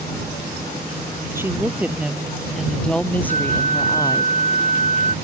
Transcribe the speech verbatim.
She looked at him, and the dull misery in her eyes.